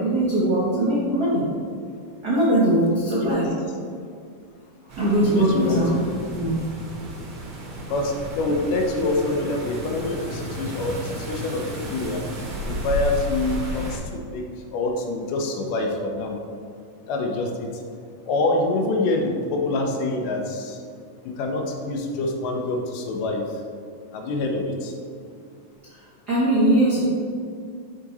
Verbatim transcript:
need to work to make money. I'm not going to work to survive. I'm going to work to survive. But from let's go for the economic situation or the situation of Nigeria requires you not to make or to just survive for now. That is just it. Or you even hear the popular saying that you cannot use just one job to survive. Have you heard of it? I mean, yes.